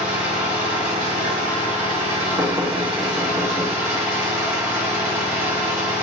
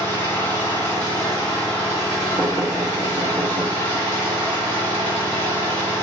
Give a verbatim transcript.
(no speech)